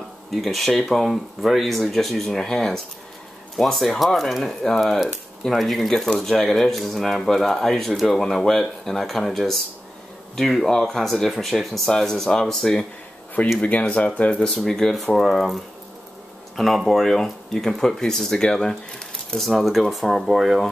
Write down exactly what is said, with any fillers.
You can shape them very easily just using your hands. Once they harden, uh, you know, you can get those jagged edges in there, but I, I usually do it when they're wet, and I kind of just do all kinds of different shapes and sizes. Obviously, for you beginners out there, this would be good for um, an arboreal. You can put pieces together. This is another good one for arboreal.